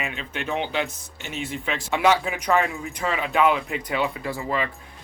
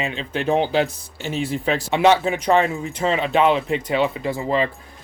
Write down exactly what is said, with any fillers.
And if they don't, that's an easy fix. I'm not going to try and return a dollar pigtail if it doesn't work.